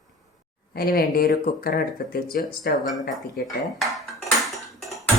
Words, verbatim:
അതിന് വേണ്ടി ഒരു കുക്കർ അടുപ്പത്ത് വെച്ച് സ്റ്റൗ ഒന്ന് കത്തിക്കട്ടെ.